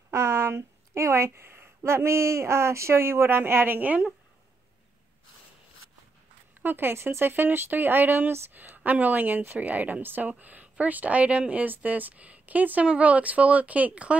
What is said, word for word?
Um, anyway, let me uh, show you what I'm adding in. Okay, since I finished three items, I'm rolling in three items. So, first item is this Kate Somerville Exfoliate Cleanser.